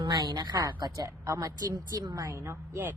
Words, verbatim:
ใหม่นะคะก็จะเอามาจิ้มจิ้มใหม่เนาะแยก